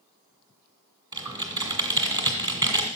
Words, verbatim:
(no speech)